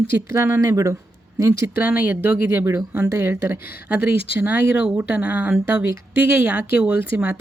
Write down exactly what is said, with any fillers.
ಚಿತ್ರಾನ್ನನೇ ಬಿಡು, ನೀನು ಚಿತ್ರಾನ್ನ ಎದ್ದೋಗಿದೆಯಾ ಬಿಡು ಅಂತ ಹೇಳ್ತಾರೆ. ಆದರೆ ಇಷ್ಟು ಚೆನ್ನಾಗಿರೋ ಊಟನ ಅಂಥ ವ್ಯಕ್ತಿಗೆ ಯಾಕೆ ಹೋಲಿಸಿ ಮಾತು